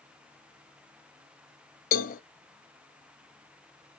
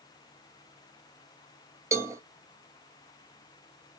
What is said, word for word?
(no speech)